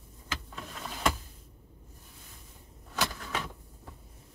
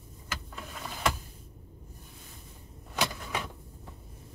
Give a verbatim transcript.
(no speech)